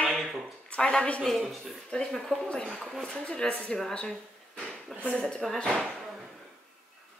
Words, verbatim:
reingeguckt. Zwei darf ich nehmen. Soll ich mal gucken? Soll ich mal gucken, was drin steht? Oder ist das eine Überraschung? Macht man das als Überraschung?